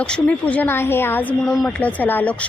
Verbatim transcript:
लक्ष्मीपूजन आहे आज म्हणून म्हटलं चला लक्ष्मी